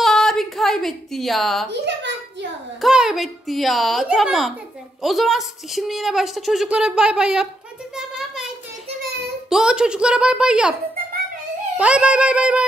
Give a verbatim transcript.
Abin kaybetti ya. Yine başlıyorum. Kaybetti ya. Yine tamam. Başladım. O zaman şimdi yine başla. Çocuklara bir bay bay yap. Çocuklara bay bay. Doğu çocuklara bay bay yap. Bay bay bay bay bay.